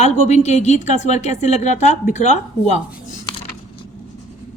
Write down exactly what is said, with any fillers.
बाल गोविंद के गीत का स्वर कैसे लग रहा था? बिखरा हुआ।